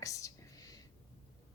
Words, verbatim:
next.